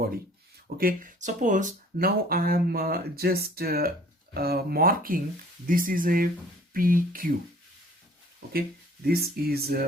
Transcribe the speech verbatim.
body. Okay, suppose now I am uh, just uh, uh, marking this is a P Q. Okay, this is uh,